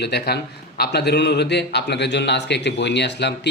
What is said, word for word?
দেখান। আপনাদের অনুরোধে আপনাদের জন্য আজকে একটি বই নিয়ে আসলাম।